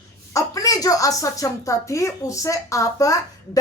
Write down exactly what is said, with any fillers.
अपनी जो असक्षमता थी उसे आप